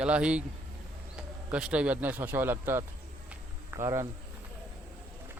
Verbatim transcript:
त्यालाही कष्ट वेदना सोसावे लागतात, कारण